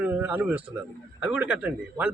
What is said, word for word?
అనుభవిస్తున్నారు. అవి కూడా కట్టండి. వాళ్ళు